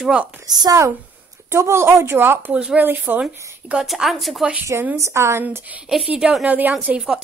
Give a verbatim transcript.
drop. So, double or drop was really fun. You got to answer questions, and if you don't know the answer, you've got